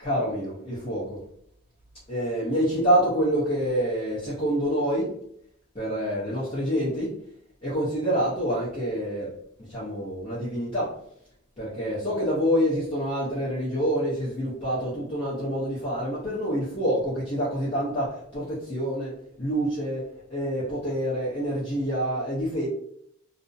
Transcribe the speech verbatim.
Caro mio, il fuoco. Eh, mi hai citato quello che secondo noi, per eh, le nostre genti, è considerato anche, diciamo, una divinità. Perché so che da voi esistono altre religioni, si è sviluppato tutto un altro modo di fare, ma per noi il fuoco che ci dà così tanta protezione, luce, eh, potere, energia e difesa